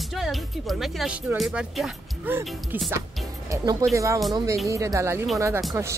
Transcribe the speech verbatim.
Gioia, tutti poi, metti la cintura che partiamo. Chissà, eh, non potevamo non venire dalla limonata con